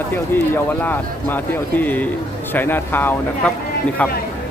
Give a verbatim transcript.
เที่ยวที่เยาวราชมาเที่ยวที่ชัยนาทาวน์นะครับนี่ครับ